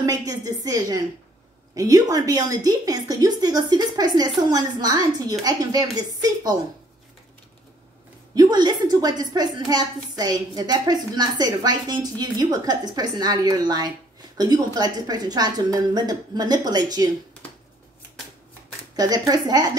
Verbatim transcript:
make this decision. And you're going to be on the defense because you still going to see this person as someone is lying to you, acting very deceitful. You will listen to what this person has to say. If that person does not say the right thing to you, you will cut this person out of your life. Because you're going to feel like this person trying to manip manipulate you. Because that person had